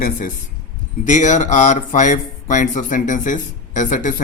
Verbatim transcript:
sentences. There are five kinds of sentences: assertive